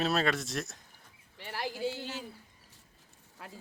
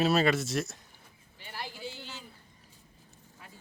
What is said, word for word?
மீனுமே கிடச்சிச்சு.